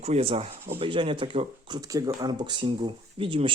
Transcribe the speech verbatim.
Dziękuję za obejrzenie takiego krótkiego unboxingu. Widzimy się.